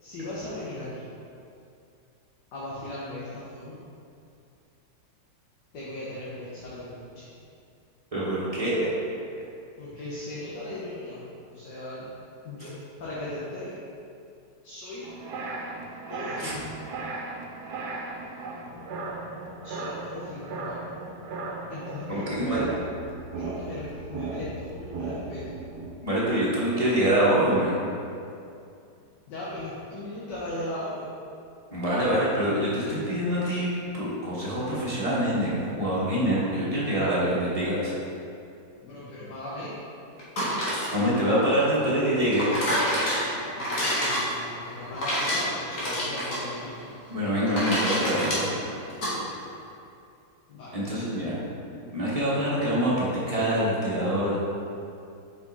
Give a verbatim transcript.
Si vas a venir aquí a vacilarme esta zona, te voy a tener que echar de noche. ¿Pero por qué? Porque se nota de niño. O sea, yo, para que te enteres, soy... Soy profesional. Ok, vale. Quiero que me, me merezco un respeto. Vale, pero yo también quiero llegar a algo, ¿no? Ya, pero tú nunca vas a llegar a algo. Vale, vale, pero yo te estoy pidiendo a ti por consejos profesionales de un jugador gamer, porque yo quiero llegar a las grandes ligas. Bueno, pero págame. Hombre, te voy a pagar tanto de que llegue. Bueno, venga, venga, venga. Entonces, mira, me ha quedado claro que vamos a practicar el tirador